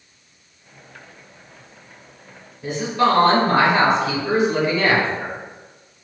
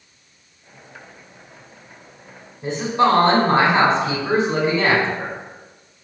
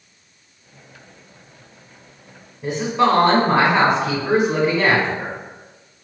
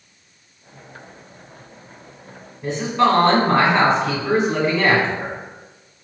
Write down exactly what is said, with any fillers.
Missus Bond, my housekeeper, is looking after her.